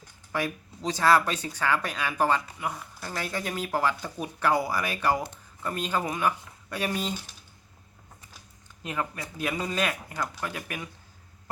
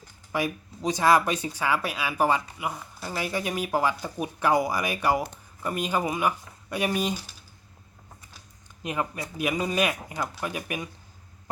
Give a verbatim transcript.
ไปบูชาไปศึกษาไปอ่านประวัติเนาะข้างในก็จะมีประวัติตะกรุดเก่าอะไรเก่าก็มีครับผมเนาะก็จะมีนี่ครับแบบเหรียญรุ่นแรกนะครับก็จะเป็น